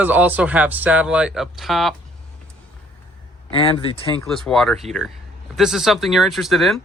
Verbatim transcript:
does also have satellite up top and the tankless water heater. If this is something you're interested in,